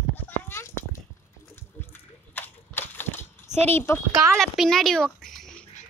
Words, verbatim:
சரி இப்போ காலை பின்னாடி